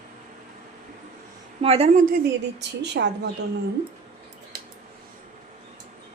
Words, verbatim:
ময়দার মধ্যে দিয়ে দিচ্ছি স্বাদ মতো নুন।